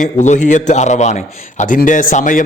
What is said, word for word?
ഉലൂഹിയ്യത്ത് അറവാണ്. അതിൻ്റെ സമയം